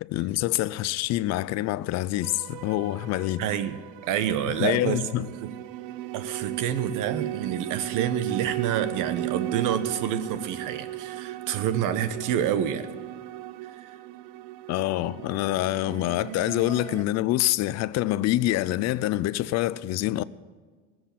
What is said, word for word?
المسلسل حشاشين مع كريم عبد العزيز هو أحمد عيد. ايوه ايوه، لا تخيل. بس افريكانو ده من الافلام اللي احنا يعني قضينا طفولتنا فيها يعني، اتفرجنا عليها كتير قوي يعني. اه انا ما قعدت عايز اقول لك ان انا بص، حتى لما بيجي اعلانات انا ما بقتش اتفرج على التلفزيون.